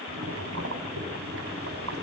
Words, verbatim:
(no speech)